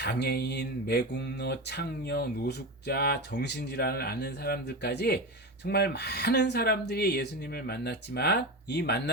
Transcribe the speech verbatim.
장애인, 매국노, 창녀, 노숙자, 정신질환을 앓는 사람들까지 정말 많은 사람들이 예수님을 만났지만 이 만난